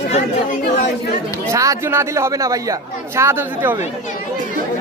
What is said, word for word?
সাহায্য না দিলে হবে না ভাইয়া, সাহায্য দিতে হবে।